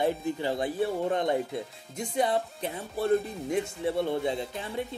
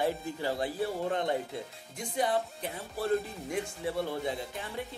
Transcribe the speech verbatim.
Light दिख रहा होगा, ये ओरा लाइट है, जिससे आप कैम क्वालिटी नेक्स्ट लेवल हो जाएगा। कैमरे की